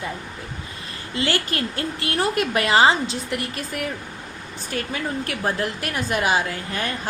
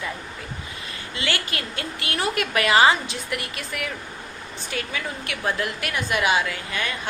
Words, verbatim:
Time पे। लेकिन इन तीनों के बयान जिस तरीके से स्टेटमेंट उनके बदलते नज़र आ रहे हैं,